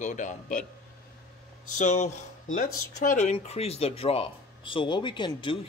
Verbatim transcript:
go down. But so let's try to increase the draw. So what we can do